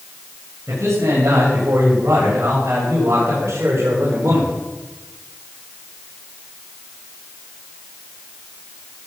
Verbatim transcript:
If this man dies before you brought it, I'll have you locked up as sure as you're a living woman.